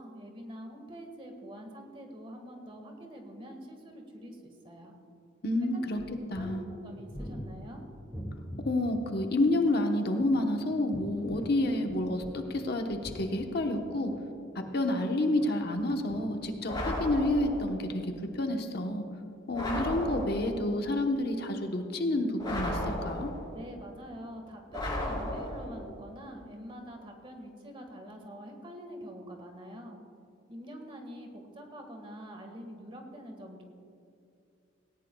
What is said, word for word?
앱이나 홈페이지의 보안 상태도 한 번 더 확인해 보면 실수를 줄일 수 있어요. 음, 최근에 그렇겠다. 궁금했던 점이 있으셨나요? 어, 그 입력란이 너무 많아서 뭐 어디에 뭘 어떻게 써야 될지 되게 헷갈렸고, 답변 알림이 잘 안 와서 직접 확인을 해야 했던 게 되게 불편했어. 어, 이런 거 외에도 사람들이 자주 놓치는 부분이 있을까? 네, 맞아요. 답변이 이메일로만 오거나 앱마다 답변 위치가 달라서 헷갈리는 경우가 많아요. 입력란이 복잡하거나 알림이 누락되는 점도